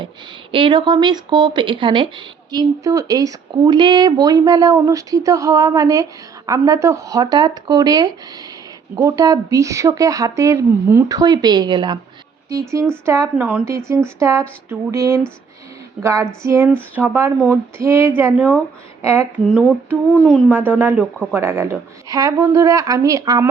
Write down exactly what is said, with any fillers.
এই রকমই স্কোপ এখানে। কিন্তু এই স্কুলে বইমেলা অনুষ্ঠিত হওয়া মানে আমরা তো হঠাৎ করে গোটা বিশ্বকে হাতের মুঠোয় পেয়ে গেলাম। Teaching staff, non teaching staff, students, guardians সবার মধ্যে যেন এক নতুন উন্মাদনা লক্ষ্য করা গেল। হ্যাঁ বন্ধুরা, আমি আমার